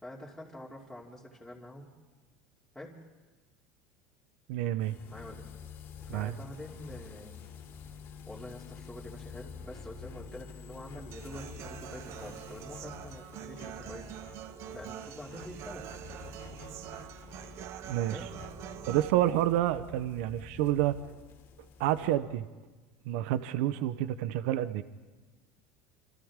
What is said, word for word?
فدخلت عرفته على الناس اللي شغال معاهم. حلو. مية مية. معايا ولا لسه؟ معاك. فبعدين آه، والله يا اسطى الشغل ماشي حلو، بس زي ما قلت لك ان هو عمل يا دوبك بروتوتايب خالص، فالمخ اصلا عليه بروتوتايب، لا المفروض بعدين بيشتغل. ماشي. طب لسه هو الحوار ده كان يعني في الشغل ده قعد فيه قد ايه؟ ما خد فلوسه وكده كان شغال قد ايه؟